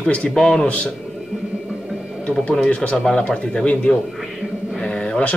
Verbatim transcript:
questi bonus dopo poi non riesco a salvare la partita, quindi oh, eh, ho lasciato